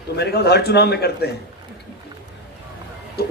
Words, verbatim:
तो मैंने कहा हर चुनाव में करते हैं।